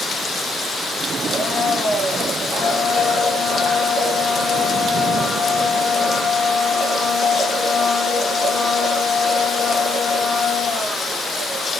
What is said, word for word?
(no speech)